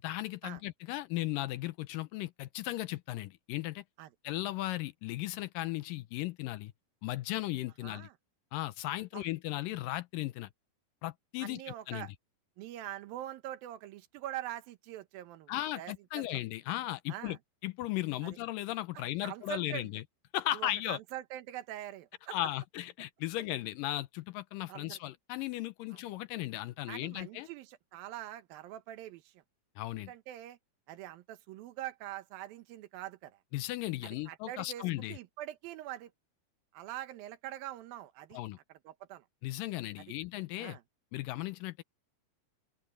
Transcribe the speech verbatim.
దానికి ఆ! తగ్గట్టుగా నేను నా దగ్గరికొచ్చినప్పుడు నేను ఖచ్చితంగా చెప్తానండి. ఏంటంటే, అది. తెల్లవారి లెగిసిన కాడ్నించి ఏం తినాలి? మధ్యాహ్నం ఏం ఆహా! తినాలి? ఆ! సాయంత్రం అది. ఏం తినాలి? రాత్రి ఏం తినాలి? ప్రతీదీ అన్నీ ఒక చెప్తానండి. నీ అనుభవంతోటి ఒక లిస్ట్ కూడా రాసి ఇచ్చేయొచ్చేమో నువ్వు. ఆ! రాసి ఖచ్చితంగా ఇచ్చేస్తావు. అండి. ఆ! ఆ! ఇప్పుడు, ఇప్పుడు మీరు అది. నమ్ముతారో లేదో నాకు ట్రైనర్ కూడా కన్సల్టెంట్. లేరండి. నువ్వొక అయ్యో! కన్సల్టెంట్‌గా తయారయ్యావు. ఆ! నిజంగా అండి. నా చుట్టుపక్కల నా ఫ్రెండ్స్ అందరికి. వాళ్ళు కానీ నేను ఆ! కొంచెం ఒకటేనండి అంటాను. కానీ ఏంటంటే మంచి విషయం. చాలా గర్వపడే విషయం. అవునండి. ఎందుకంటే, అది అంత సులువుగా కా సాధించింది కాదు కదా! నిజంగా అండి. అది ఎంతో కట్టడి చేసుకుంటూ కష్టమండి. ఇప్పటికీ నువ్వది అలాగ నిలకడగా ఉన్నావు. అది అవును. అక్కడ గొప్పతనం. నిజంగానండి. అది. ఏంటంటే ఆ! మీరు గమనించినట్టయి